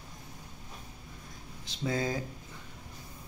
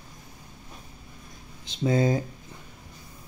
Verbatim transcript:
इसमें